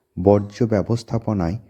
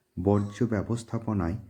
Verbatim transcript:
বর্জ্য ব্যবস্থাপনায়